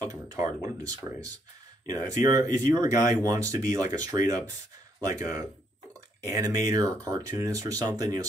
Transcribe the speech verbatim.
fucking retarded. What a disgrace. You know, if you're if you're a guy who wants to be like a straight up like a animator or cartoonist or something, you know,